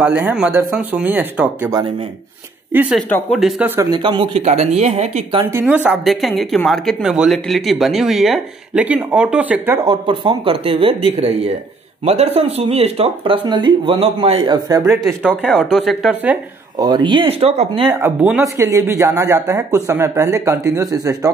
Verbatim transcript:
वाले हैं मदरसन सुमी स्टॉक के बारे में। इस स्टॉक को डिस्कस करने का मुख्य कारण ये है कि कंटिन्यूस आप देखेंगे कि मार्केट में वोलेटिलिटी बनी हुई है, लेकिन ऑटो सेक्टर आउट परफॉर्म करते हुए दिख रही है। Motherson Sumi stock personally one of my favourite stock है ऑटो सेक्टर से, और ये स्टॉक अपने बोनस के लिए भी जाना जाता है। कुछ समय पहले कंटिन्यूस इस स्टॉक